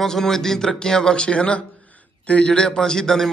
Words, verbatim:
ਤੁਹਾਨੂੰ ਇਦਾਂ ਹੀ ਤਰੱਕੀਆਂ ਬਖਸ਼ੇ, ਹੈ ਨਾ। ਤੇ ਜਿਹੜੇ ਆਪਾਂ ਸ਼ਹੀਦਾਂ ਦੇ